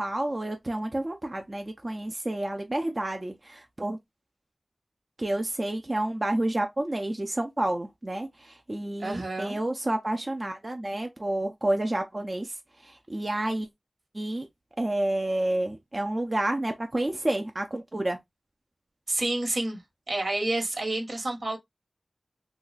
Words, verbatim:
Paulo, eu tenho muita vontade, né, de conhecer a Liberdade, porque eu sei que é um bairro japonês de São Paulo, né? E Aham. eu sou apaixonada, né, por coisa japonês. E aí e, é, é um lugar, né, para conhecer a cultura. Sim, sim. É, aí, é- aí entre São Paulo